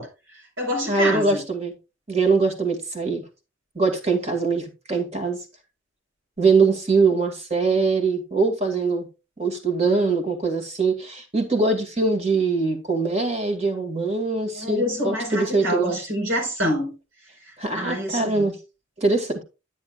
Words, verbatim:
Eu gosto de Ah, eu não gosto casa. também. Eu não gosto também de sair. Gosto de ficar em casa mesmo, ficar em casa, vendo um filme, uma série, ou fazendo ou estudando, alguma coisa assim. E tu gosta de filme de comédia, Ah, eu romance? sou Qual mais tipo de filme tu radical, eu gosto de gosta? filme de ação. Ah, Ah, eu sou caramba, interessante.